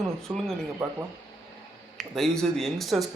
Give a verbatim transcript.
சொல்லுங்கள், நீங்கள் பார்க்கலாம். தயவுசெய்து யங்ஸ்டர்ஸ்